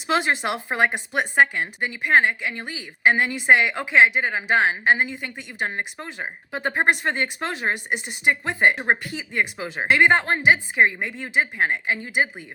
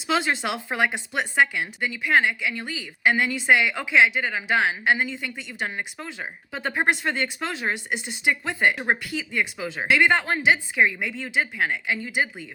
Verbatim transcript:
expose yourself for like a split second, then you panic and you leave. And then you say, okay, I did it, I'm done. And then you think that you've done an exposure. But the purpose for the exposures is to stick with it, to repeat the exposure. Maybe that one did scare you. Maybe you did panic and you did leave.